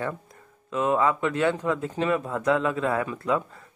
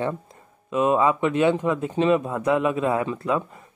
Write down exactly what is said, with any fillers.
तो आपका डिज़ाइन थोड़ा दिखने में भद्दा लग रहा है, मतलब